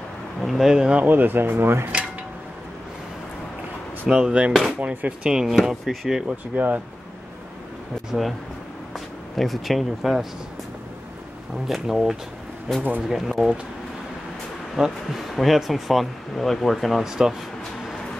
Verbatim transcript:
One day they're not with us anymore. It's another thing about twenty fifteen, you know, appreciate what you got. Because uh, things are changing fast. I'm getting old. Everyone's getting old. But we had some fun. We like working on stuff.